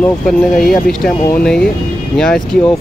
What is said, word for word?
of करने का ये अभी इस टाइम ऑन है, ये यहाँ इसकी ऑफ